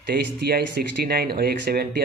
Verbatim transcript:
तेईस T I sixty nine और एक सेवेंटी